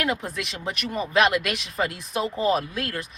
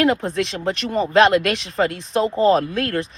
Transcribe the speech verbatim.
in a position, but you want validation for these so-called leaders